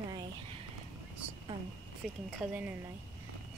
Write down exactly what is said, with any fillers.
my um freaking cousin and my